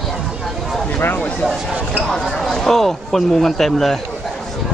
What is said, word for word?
โอ้คนมุงกันเต็มเลย